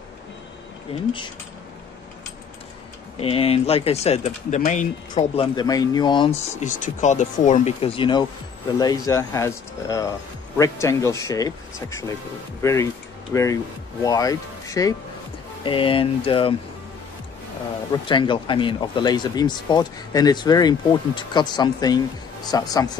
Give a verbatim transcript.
inch. And like I said, the, the main problem, the main nuance is to cut the form, because you know the laser has a rectangle shape. It's actually very very wide shape, and um, uh, rectangle I mean of the laser beam spot, and it's very important to cut something, so, some